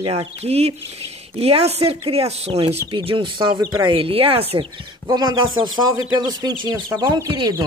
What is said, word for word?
Olha aqui, Yasser Criações, pedi um salve pra ele. Yasser, vou mandar seu salve pelos pintinhos, tá bom, querido?